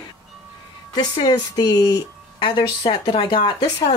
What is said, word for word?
This is the other set that I got. This has